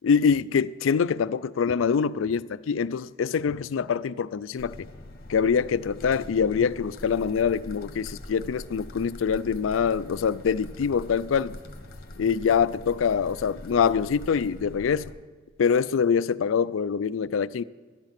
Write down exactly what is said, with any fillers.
Y, y que siendo que tampoco es problema de uno, pero ya está aquí. Entonces, esa creo que es una parte importantísima que, que habría que tratar y habría que buscar la manera de, como que dices, que ya tienes como que un historial de más, o sea, delictivo, tal cual, y ya te toca, o sea, un avioncito y de regreso. Pero esto debería ser pagado por el gobierno de cada quien.